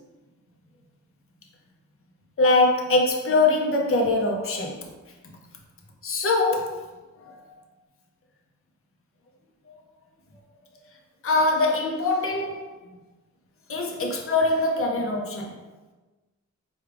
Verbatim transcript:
like exploring the career option. So, uh, the important is exploring the career option.